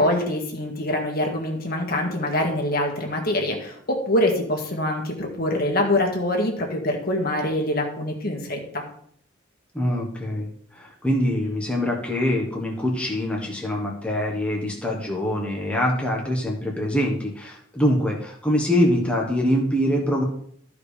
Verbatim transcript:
A volte si integrano gli argomenti mancanti magari nelle altre materie, oppure si possono anche proporre laboratori proprio per colmare le lacune più in fretta. Ah, okay. Quindi mi sembra che, come in cucina, ci siano materie di stagione e anche altre sempre presenti. Dunque, come si evita di riempire pro